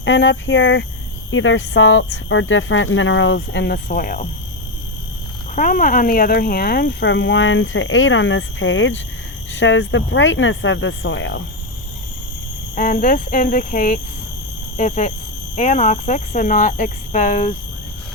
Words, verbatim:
and up here either salt or different minerals in the soil. Chroma, on the other hand, from one to eight on this page, shows the brightness of the soil. And this indicates if it's anoxic, so not exposed